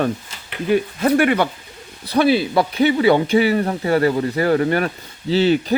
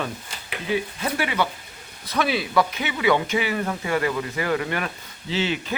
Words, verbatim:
이게 핸들이 막 선이 막 케이블이 엉켜 있는 상태가 되어 버리세요. 그러면 이 케이블